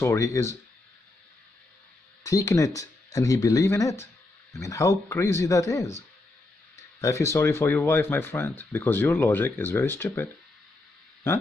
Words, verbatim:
or he is taking it and he believes in it. I mean, how crazy that is. I feel sorry for your wife, my friend, because your logic is very stupid.